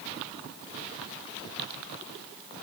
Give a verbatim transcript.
(no speech)